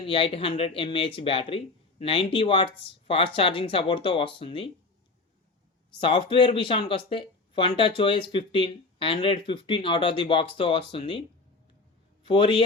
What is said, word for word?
Eight hundred mAh battery, ninety watts fast charging సపోర్ట్తో వస్తుంది. Software విషయానికి వస్తే fun touch OS fifteen, Android fifteen out of the బాక్స్తో వస్తుంది. Four year